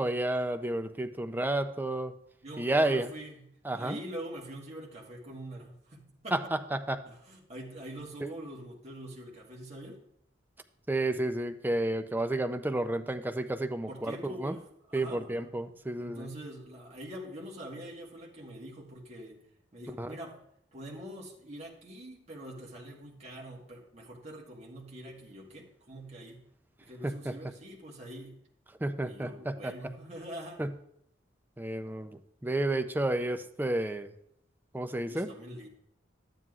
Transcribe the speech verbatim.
ya divertirte un rato. y Yo, ya, yo me ya. fui de ahí, Ajá. luego me fui a un cibercafé con una. Ahí, ahí los subo, los moteles, los cibercafés, ¿sí sabían? Sí, sí, sí, que, que básicamente lo rentan casi, casi como Por cuartos, tiempo, güey. ¿no? Sí, por Ajá. tiempo, sí, sí, sí. Entonces, la- ella, yo no sabía, ella fue la que me dijo, porque me dijo, Ajá. mira, podemos ir aquí, pero te sale muy caro, pero mejor te recomiendo que ir aquí. Y yo, ¿qué? ¿Cómo que ahí? Dije, ¿no es un ciber? Sí, pues ahí. Y yo, bueno. Eh, no, de, de hecho, ahí este, ¿cómo se dice? Está bien lindo.